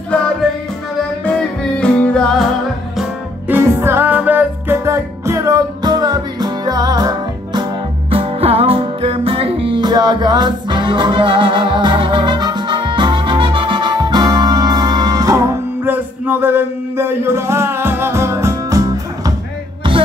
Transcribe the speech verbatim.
la reina de mi vida y sabes que te quiero todavía, aunque me hagas llorar. Hombres no deben de llorar